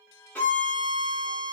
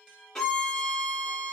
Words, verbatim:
(no speech)